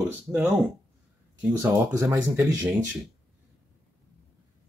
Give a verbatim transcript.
Não. Quem usa óculos é mais inteligente.